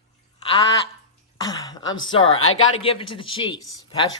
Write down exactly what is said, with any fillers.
I, I'm sorry. I got to give it to the Chiefs. Patrick